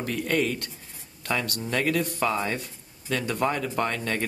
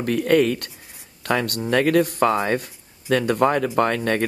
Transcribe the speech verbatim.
would be eight times negative five, then divided by negative